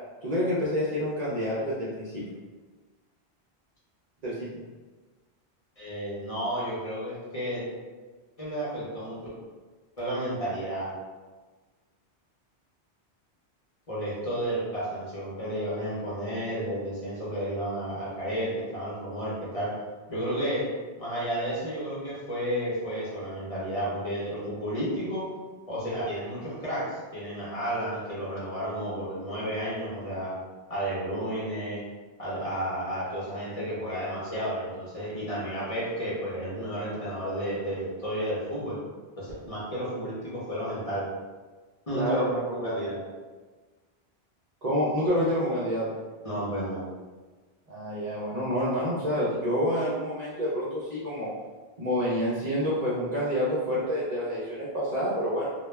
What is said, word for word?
¿Tú crees que el P C S tiene un candidato desde el principio del sitio? Eh, no, yo creo que es que, que le afectó mucho fue la mentalidad por esto de la sanción que le iban a imponer, del descenso que le iban a, a caer, que estaban los rumores, que tal. Yo creo que más allá de eso, yo creo que fue, fue eso, la mentalidad, porque en lo futbolístico, o sea, tienen muchos cracks, tienen a Haaland, que lo renovaron como por nueve años, o sea, a De Bruyne, a, a, a toda esa gente que juega demasiado, entonces, y también a Pep, que pues es el mejor entrenador de, de la historia del fútbol. Entonces, más que lo futbolístico fue lo mental. Nunca lo Claro. veo como candidato. ¿Cómo? ¿Nunca lo viste como candidato? No, pues no. Ah, ya, bueno, no, hermano, o sea, yo en algún momento de pronto sí, como, como venían siendo pues un candidato fuerte desde las elecciones pasadas, pero bueno.